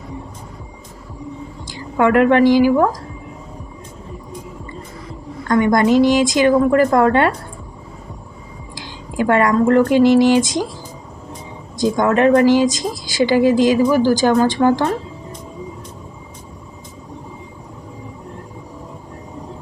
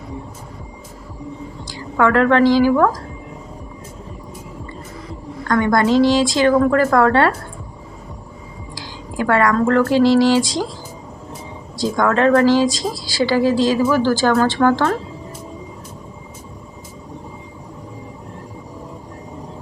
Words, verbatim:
Powder বানিয়ে নিব। আমি বানিয়ে নিয়েছি এরকম করে পাউডার। এবার আমগুলোকে নিয়ে নিয়েছি, যে পাউডার বানিয়েছি সেটাকে দিয়ে দেব দু চামচ মতন।